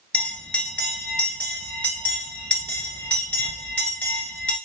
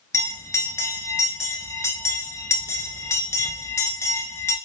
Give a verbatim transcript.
(no speech)